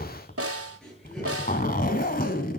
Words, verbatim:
(no speech)